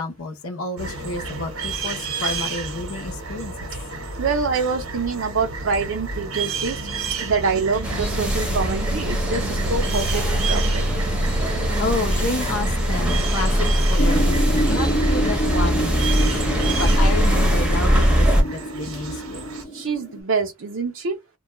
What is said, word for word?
Examples. I'm always curious about people's primary reading experiences. Well, I was thinking about Pride and Prejudice, the dialogue, the social commentary, it's just so perfectly crafted. Oh, Jane Austen, classic for a reason. Not to that one, but I remember loving Elizabeth Bennet's wit. She's the best, isn't she?